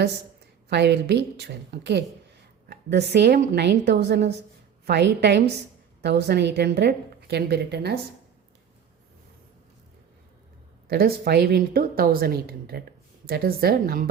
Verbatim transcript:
plus five will be twelve. Okay, the same nine thousand is five times one thousand eight hundred can be written as, that is five into one thousand eight hundred. That is the number